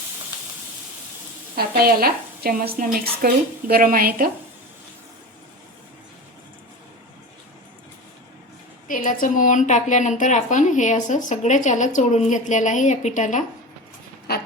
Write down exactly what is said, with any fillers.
आता याला चमचने मिक्स करू. गरम आहे तर तेलाचं मोहन टाकल्यानंतर आपण हे असं सगळं त्याला चोळून घेतलेलं आहे या पिठाला.